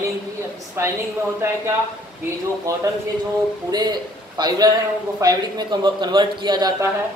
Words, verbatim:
Spinning में होता है क्या कि जो कॉटन के जो पूरे फाइबर हैं उनको फैब्रिक में कन्वर्ट किया जाता है।